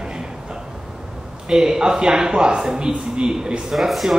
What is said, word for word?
E a fianco ha servizi di ristorazione